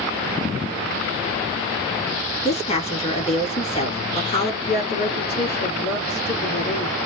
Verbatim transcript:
This passenger avails himself of Hollywood reputation for distributing